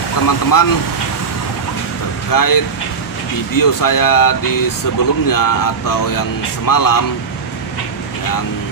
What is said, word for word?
Teman-teman, terkait video saya di sebelumnya atau yang semalam yang